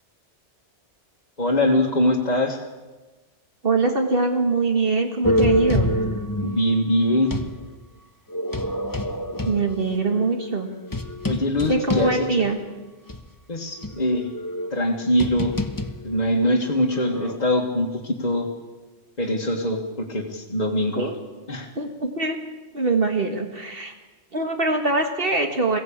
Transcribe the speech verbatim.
Hola Luz, ¿cómo estás? Hola Santiago, muy bien, ¿cómo te ha ido? Bien, bien. Me alegro mucho. Oye ¿Qué, Luz, ¿qué cómo va has el hecho? día? Pues eh, tranquilo, no he, no he hecho mucho, he estado un poquito perezoso porque es domingo. ¿Sí? Me imagino. Y me preguntabas qué he hecho. Bueno,